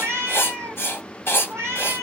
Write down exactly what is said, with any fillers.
(no speech)